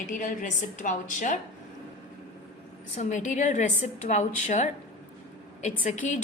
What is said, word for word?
material receipt voucher. So material receipt voucher, it's a key